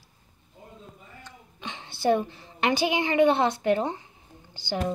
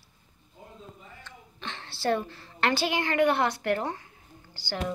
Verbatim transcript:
So I'm taking her to the hospital. So